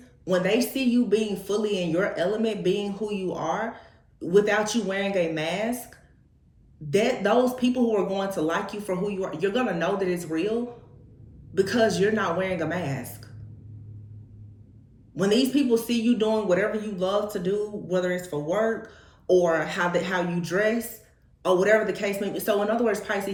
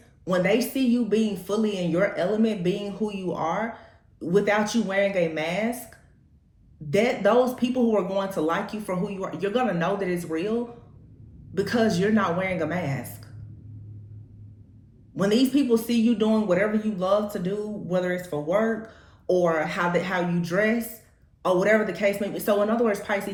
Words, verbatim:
when they see you being fully in your element, being who you are, without you wearing a mask, that those people who are going to like you for who you are, you're going to know that it's real because you're not wearing a mask. When these people see you doing whatever you love to do, whether it's for work or how that how you dress or whatever the case may be. So in other words, Pisces,